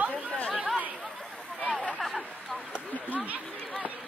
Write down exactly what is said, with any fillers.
真的。